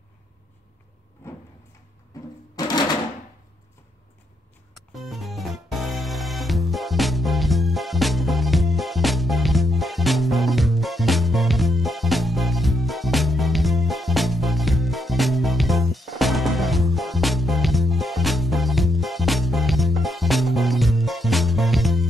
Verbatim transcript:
(no speech)